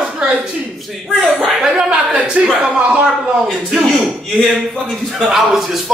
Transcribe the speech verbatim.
Straight cheap. See, real right. Baby, I'm not that cheap, right. But my heart belongs to you. You hear me? Fucking you. I was just